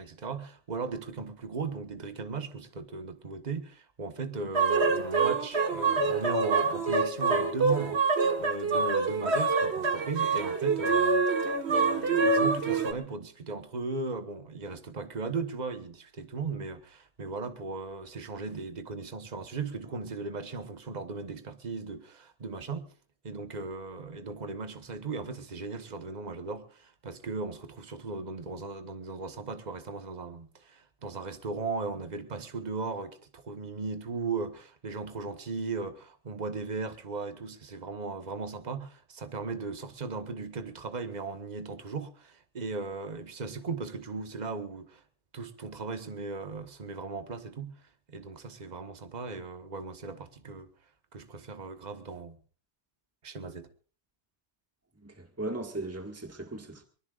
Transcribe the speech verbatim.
et cetera. Ou alors des trucs un peu plus gros, donc des Drink and Match, donc c'est notre, notre nouveauté, où en fait euh, on match, euh, on met en, en connexion avec deux membres euh, de, de Mazars, donc l'entreprise, et en fait euh, ils jouent toute la soirée pour discuter entre eux. Bon, ils restent pas que à deux, tu vois, ils discutent avec tout le monde, mais, euh, mais voilà, pour euh, s'échanger des, des connaissances sur un sujet, parce que du coup on essaie de les matcher en fonction de leur domaine d'expertise, de, de machin. Et donc, euh, et donc on les match sur ça et tout. Et en fait, ça c'est génial ce genre d'événement, moi j'adore. Parce qu'on se retrouve surtout dans, dans des, dans un- dans des endroits sympas. Tu vois, récemment, c'est dans un, dans un restaurant et on avait le patio dehors euh, qui était trop mimi et tout. euh, les gens trop gentils. euh, on boit des verres, tu vois, et tout. C'est c'est vraiment, euh, vraiment sympa. Ça permet de sortir d'un peu du cadre du travail, mais en y étant toujours. Et, euh, et puis c'est assez cool parce que tu c'est là où tout ton travail se met, euh, se met vraiment en place et tout. Et donc ça, c'est vraiment sympa. Et euh, ouais, moi, c'est la partie que, que je préfère euh, grave dans, chez Mazet. Ok. Ouais, non, c'est, j'avoue que c'est très cool, c'est